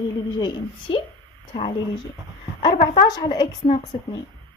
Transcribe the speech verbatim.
اللي جاي انتي تعالي لي جاي أربعة عشر على اكس ناقص اثنين